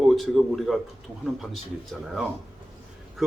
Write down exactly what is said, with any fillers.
지금 우리가 보통 하는 방식이 있잖아요. 그